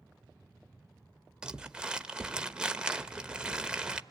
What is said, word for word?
(no speech)